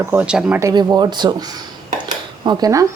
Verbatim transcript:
వాడుకోవచ్చు అనమాట ఇవి వర్డ్స్. ఓకేనా.